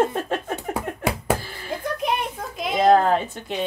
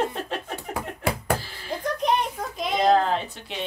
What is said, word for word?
It's okay, it's okay. Yeah, it's okay.